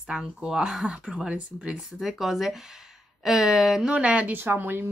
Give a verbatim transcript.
stanco a provare sempre le stesse cose. Eh, non è, diciamo, il